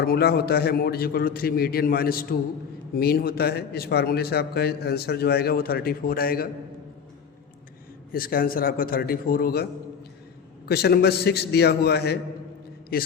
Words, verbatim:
Formula होता है mode is equal to three median minus two mean होता है। इस फार्मूले से आपका आंसर जो आएगा वो थर्टी फोर आएगा। इसका आंसर आपका थर्टी फोर होगा। क्वेश्चन नंबर सिक्स दिया हुआ है,